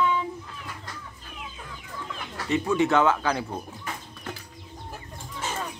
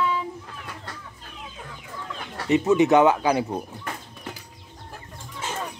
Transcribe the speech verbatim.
Ibu digawakkan, Ibu.